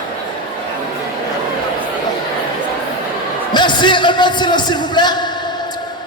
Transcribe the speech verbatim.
Merci, un peu de silence s'il vous plaît.